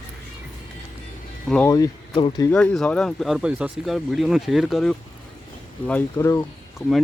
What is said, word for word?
ਲਓ ਜੀ ਚਲੋ ਠੀਕ ਹੈ ਜੀ, ਸਾਰਿਆਂ ਨੂੰ ਪਿਆਰ ਭਰੀ ਸਤਿ ਸ਼੍ਰੀ ਅਕਾਲ। ਵੀਡੀਓ ਨੂੰ ਸ਼ੇਅਰ ਕਰਿਓ, ਲਾਈਕ ਕਰਿਓ, ਕਮੈਂਟ